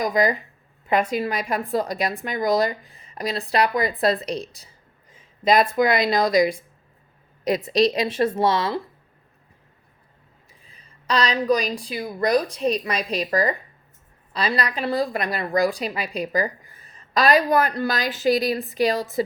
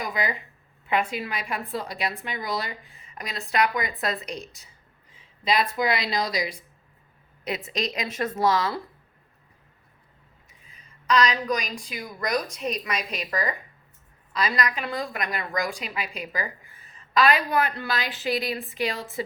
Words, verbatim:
over, pressing my pencil against my ruler. I'm going to stop where it says eight. That's where I know there's, it's eight inches long. I'm going to rotate my paper. I'm not going to move, but I'm going to rotate my paper. I want my shading scale to